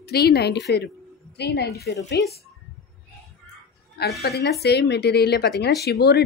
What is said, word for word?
Three ninety five three ninety five rupees. அடுத்து பார்த்தீங்கன்னா same மெட்டீரியல்லே பார்த்தீங்கன்னா ஷிபோரி